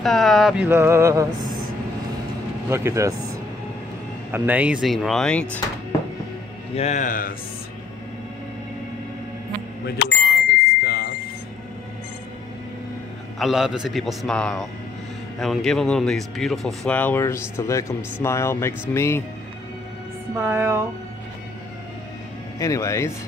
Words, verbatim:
Fabulous. Look at this. Amazing, right? Yes. We do all this stuff. I love to see people smile. And when giving them these beautiful flowers to let them smile makes me smile. Anyways.